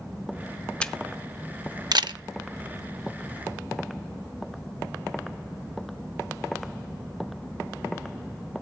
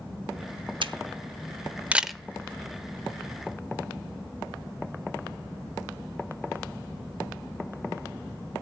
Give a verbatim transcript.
(no speech)